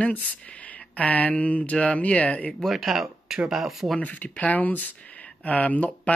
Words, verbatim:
and um, yeah, it worked out to about four hundred and fifty pounds. Um, not bad.